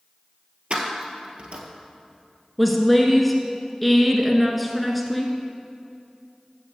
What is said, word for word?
Was Ladies' Aid announced for next week?